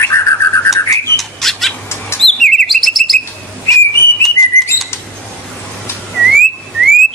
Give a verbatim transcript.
(no speech)